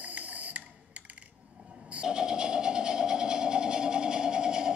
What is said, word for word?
(no speech)